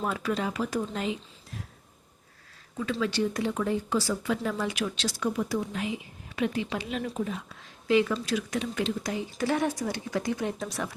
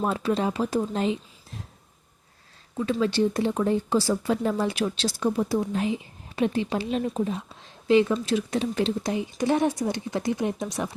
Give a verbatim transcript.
మార్పులు రాబోతూ ఉన్నాయి. కుటుంబ జీవితంలో కూడా ఎక్కువ శుభపరిణామాలు చోటు చేసుకోబోతూ ఉన్నాయి. ప్రతి పనులను కూడా వేగం చురుకుతనం పెరుగుతాయి. తులారాశి వారికి ప్రతి ప్రయత్నం సఫలం